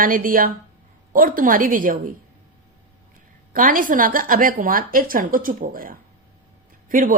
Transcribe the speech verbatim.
ने दिया और तुम्हारी विजय हुई। कहानी सुनाकर अभय कुमार एक क्षण को चुप हो गया, फिर बोला,